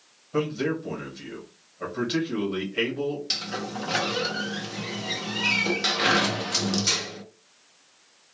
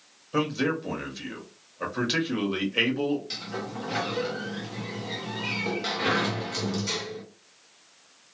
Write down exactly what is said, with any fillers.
From their point of view, are particularly able